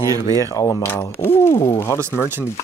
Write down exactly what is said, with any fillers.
Hier weer allemaal. Oeh, hottest merch in the